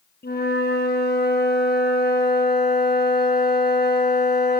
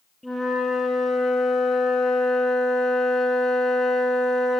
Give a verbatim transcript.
(no speech)